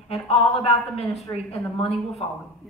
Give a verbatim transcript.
and all about the ministry, and the money will follow.